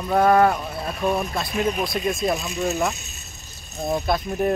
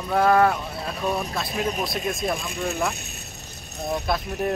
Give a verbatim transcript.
আমরা এখন কাশ্মীরে বসে গেছি আলহামদুলিল্লাহ। কাশ্মীরে